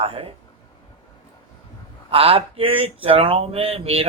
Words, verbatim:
है, आपके चरणों में मेरा